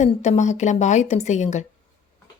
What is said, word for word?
நித்தமாக கிளம்ப ஆயத்தம் செய்யுங்கள்.